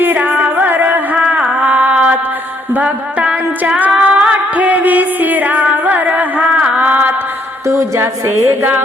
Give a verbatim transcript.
शिरावर हात, भक्तांच्या ठेवी शिरावर हात, तुझ्या सेगाव